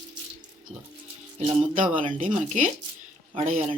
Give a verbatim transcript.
ఇలా ముద్ద అవ్వాలండి మనకి వడేయాలండి.